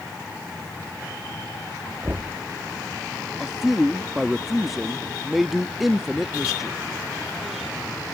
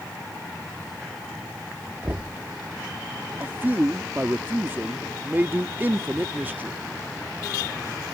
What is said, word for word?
A few, by refusing, may do infinite mischief.